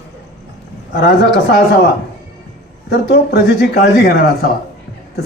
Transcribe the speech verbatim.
राजा कसा असावा तर तो प्रजेची काळजी घेणारा असावा.